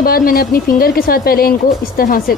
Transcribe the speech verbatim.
बाद मैंने अपनी फिंगर के साथ पहले इनको इस तरह से